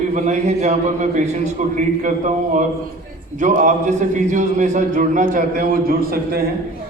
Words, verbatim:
बनाई है जहाँ पर मैं पेशेंट्स को ट्रीट करता हूँ और जो आप जैसे फिजियोज मेरे साथ जुड़ना चाहते हैं वो जुड़ सकते हैं।